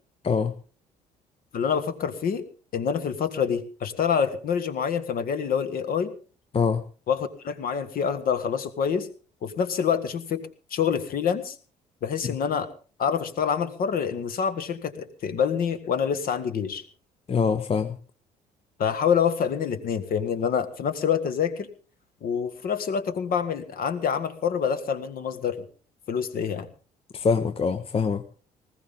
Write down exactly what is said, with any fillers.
اه. فاللي انا بفكر فيه ان انا في الفتره دي اشتغل على تكنولوجي معين في مجالي اللي هو الاي اي، اه. واخد تراك معين فيه افضل اخلصه كويس، وفي نفس الوقت اشوف فيك شغل فريلانس، بحيث ان انا اعرف اشتغل عمل حر، لان صعب شركه ت- تقبلني وانا لسه عندي جيش. اه فاهم. فهحاول اوفق بين الاثنين، فاهمني، ان انا في نفس الوقت اذاكر، وفي نفس الوقت اكون بعمل عندي عمل حر بدخل منه مصدر فلوس ليا يعني. فاهمك اه فاهمك.